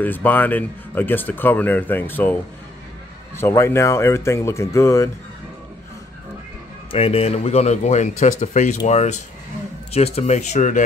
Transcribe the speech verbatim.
It's binding against the cover and everything. So, so right now everything looking good. And then we're gonna go ahead and test the phase wires just to make sure that